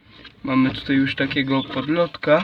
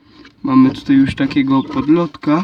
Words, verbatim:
Mamy tutaj już takiego podlotka.